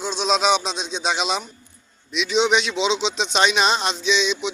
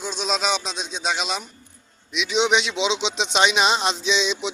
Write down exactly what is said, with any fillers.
নাগরদোলাটা আপনাদেরকে দেখালাম। ভিডিও বেশি বড় করতে চাই না আজকে।